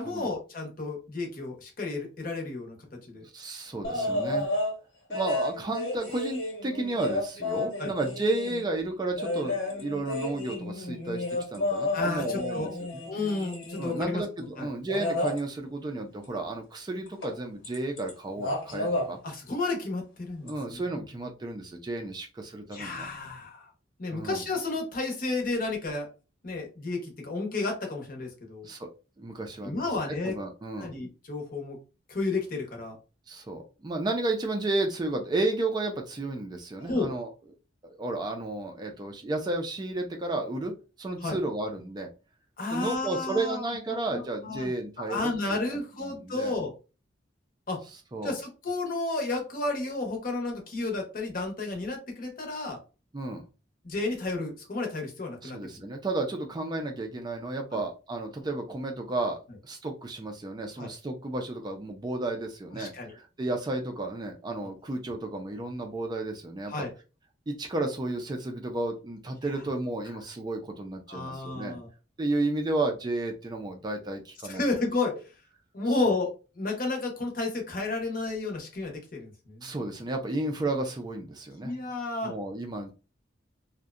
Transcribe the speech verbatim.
もちゃんと利益をしっかり得られるような形で。そうですよね。まあ簡単個人的にはですよ、なんか ジェーエー がいるからちょっといろいろ農業とか衰退してきたのかなって思うんですよね。うん、ちょっとわかります。なんだけど、うん、ジェーエー に加入することによって、ほら、あの薬とか全部 ジェーエー から買おう、買えとか。あ、そこまで決まってるんです、ね、うん、そういうのも決まってるんですよ、ジェーエー に出荷するためには。ね、うん、昔はその体制で何かね、利益っていうか恩恵があったかもしれないですけど、そう昔は、ね、今はね、かなり情報も共有できてるから。そう。まあ何が一番 ジェーエー 強いかって、営業がやっぱ強いんですよね。あの、ほら、あの、えっと、野菜を仕入れてから売る、その通路があるんで、はい、農家それがないから、じゃあ ジェーエー に対応。あ、なるほど。あ、じゃあそこの役割を他のなんか企業だったり団体が担ってくれたら、うん。ジェーエー に頼る、そこまで頼る必要はなくなる。そうですね。ただちょっと考えなきゃいけないのは、やっぱ、あの、例えば米とかストックしますよね。そのストック場所とかも膨大ですよね。確かに。で、野菜とかね、あの、空調とかもいろんな膨大ですよね。やっぱ、はい、一からそういう設備とかを建てると、もう今すごいことになっちゃいますよね。っていう意味では ジェーエー っていうのも大体効かない。すごい。もう、なかなかこの体制変えられないような仕組みができてるんですね。そうですね。やっぱインフラがすごいんですよね。いやもう今、